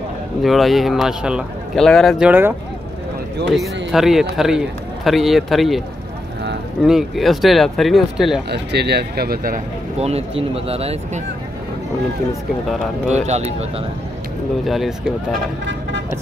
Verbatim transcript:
जोड़ा ये है माशाल्लाह। क्या लगा रहा है जोड़े का? थरी है, थरी है, थरी ये थरी है। हाँ। नहीं ऑस्ट्रेलिया, थरी नहीं ऑस्ट्रेलिया। ऑस्ट्रेलिया इसका बता रहा है, पौने तीन बता रहा है इसके, पौने तीन इसके बता रहा है, दो चालीस बता रहा है, दो चालीस के बता रहा है।